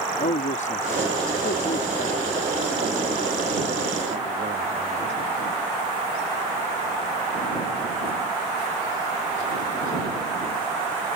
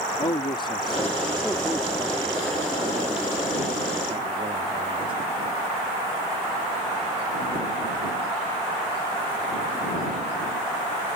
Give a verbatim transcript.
Onde isso?